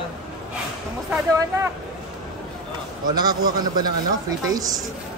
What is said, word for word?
Kamusta daw, anak? O, nakakuha ka na ba ng ano? Free taste?